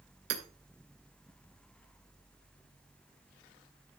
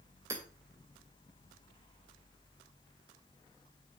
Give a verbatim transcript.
(no speech)